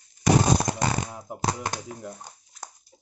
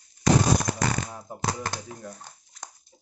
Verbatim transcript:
karena topsel jadi enggak